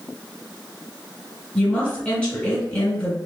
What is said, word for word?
You must enter it in the